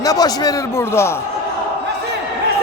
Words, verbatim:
Ne baş verir burada?